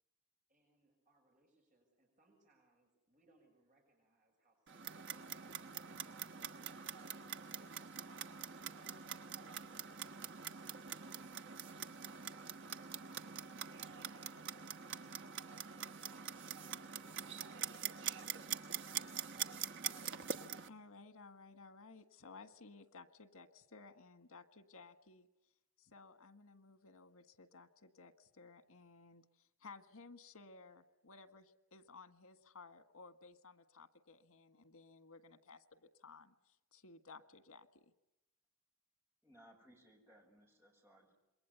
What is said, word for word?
in our relationships, and sometimes we don't even recognize how. All right, all right, all right. So I see Doctor Dexter and Doctor Jackie. So I'm going to move it over to Doctor Dexter and have him share whatever is on his heart or based on the topic at hand, and then we're going to pass the baton to Doctor Jackie. No, I appreciate that, Miz Assad.